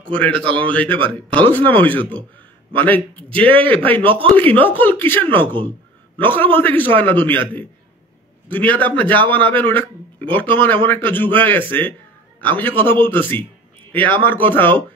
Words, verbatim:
করে এটা চালানো যাইতে পারে। ভালো সিনেমা হয়েছে তো, মানে যে ভাই নকল কি নকল কিসের নকল? নকল বলতে কিছু হয় না দুনিয়াতে। দুনিয়াতে আপনি যা বানাবেন ওটা বর্তমান এমন একটা যুগ হয়ে গেছে। আমি যে কথা বলতেছি এই আমার কথাও